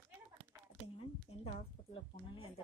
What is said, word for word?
பார்த்தீங்கன்னா எந்த ஹாஸ்பிட்டலில் போனாலும் எந்த